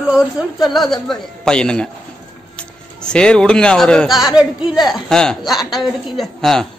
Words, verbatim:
ஒரு சொல் சொல்லாத பையனுங்க. சரி விடுங்க. அவரு கார் எடுக்கல, ஆட்டோ எடுக்கல.